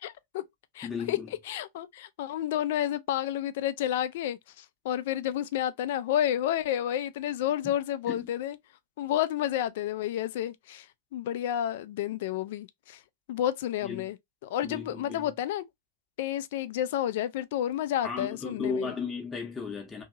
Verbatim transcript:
बिल्कुल। ह हम दोनों ऐसे पागलों की तरह चला के और फिर जब उसमें आता ना होए होए वही इतने ज़ोर-ज़ोर से बोलते थे। बहुत मज़े आते थे वही ऐसे। बढ़िया दिन थे वो भी। बहुत सुने ये हमने। तो और जब बिल्कुल, मतलब बिल्कुल। होता है ना टेस्ट एक जैसा हो जाए फिर तो और मज़ा आता हाँ, है मतलब सुनने दो में। आदमी एक टाइप के हो जाते हैं ना।